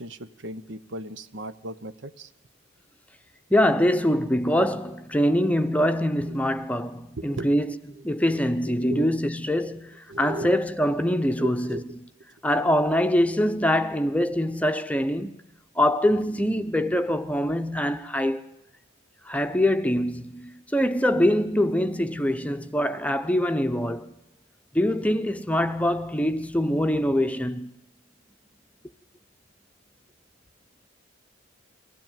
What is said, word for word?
should train people in smart work methods? Yeah, they should because training employees in smart work increase efficiency, reduce stress, and saves company resources. And organizations that invest in such training often see better performance and high, happier teams. So it's a win-to-win situations for everyone involved. Do you think smart work leads to more innovation?